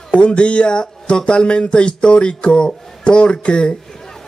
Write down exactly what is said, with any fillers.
Un día totalmente histórico porque